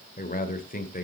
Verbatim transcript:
They rather think they